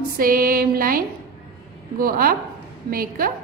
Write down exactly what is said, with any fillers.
same line, go up, make a